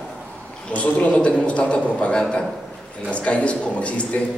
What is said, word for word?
Nosotros no tenemos tanta propaganda en las calles como existe